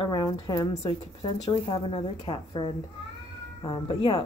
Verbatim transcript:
around him so he could potentially have another cat friend. Um, but yeah,